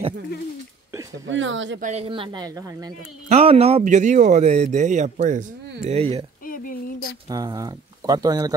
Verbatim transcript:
No, se parece más la de los almendros. No, no, yo digo de, de ella, pues. Mm. De ella. Ella es bien linda. Ajá. ¿Cuántos años le